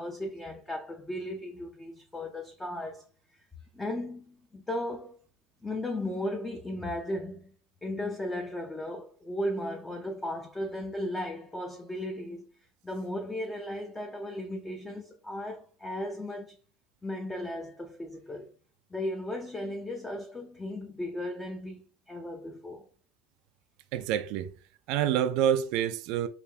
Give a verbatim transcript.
curiosity and capability to reach for the stars. And the and the more we imagine interstellar traveler, hallmark, or the faster than the light possibilities, the more we realize that our limitations are as much mental as the physical. The universe challenges us to think bigger than we ever before. Exactly. And I love the space. Uh,